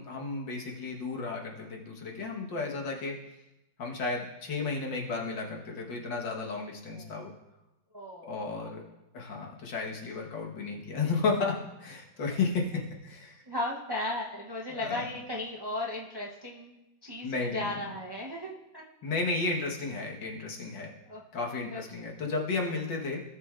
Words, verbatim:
हम बेसिकली दूर रहा करते थे एक-दूसरे के। हम तो ऐसा था कि हम शायद छह महीने में एक बार मिला करते थे, तो इतना ज़्यादा लॉन्ग डिस्टेंस था वो। और हाँ, तो शायद इसलिए वर्कआउट भी नहीं किया। तो ये हाउ सैड, मुझे लगा अ, ये कहीं और इंटरेस्टिंग चीज़ पे नहीं, नहीं, जा नहीं। रहा है। नहीं, नहीं, ये इंटरेस्टिंग है, ये इंटरेस्टिंग है, काफ़ी ओके, इंटरेस्टिंग है। तो जब भी हम मिलते थे